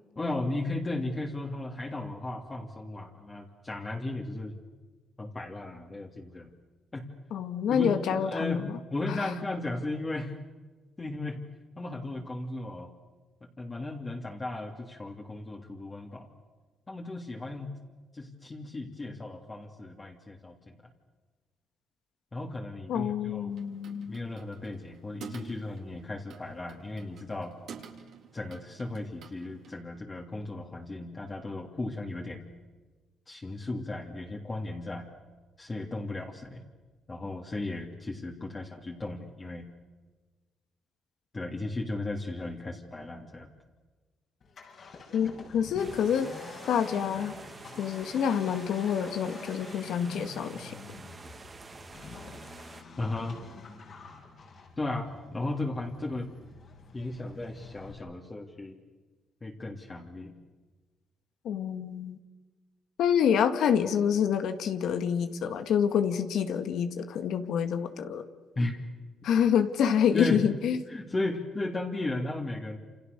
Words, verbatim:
哦，你可以对，你可以说他们海岛文化放松嘛，那讲难听一点就是很摆烂啊，没有竞争。哦，那你有加入他们吗？我会这样这样讲，是因为是因为他们很多的工作，反反正人长大了就求一个工作，图个温饱，他们就喜欢用就是亲戚介绍的方式把你介绍进来，然后可能你根本就没有任何的背景，或者一进去之后你也开始摆烂，因为你知道整个社会体系、整个这个工作的环境，大家都有互相有一点情愫在，有些关联在，谁也动不了谁。然后谁也其实不太想去动你，因为对一进去就会在学校里开始摆烂这样。嗯，可是可是大家就是现在还蛮多会有这种就是互相介绍的行为。嗯哼，对啊，然后这个环这个影响在小小的社区会更强烈。嗯，但是也要看你是不是那个既得利益者吧。就如果你是既得利益者，可能就不会这么的在意。所以，所以当地人他们每个